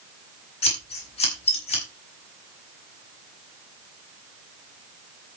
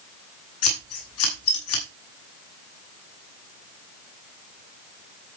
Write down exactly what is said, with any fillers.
(no speech)